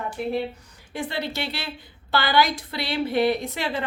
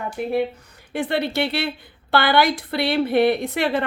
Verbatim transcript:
आते हैं। इस तरीके के पायराइट फ्रेम है, इसे अगर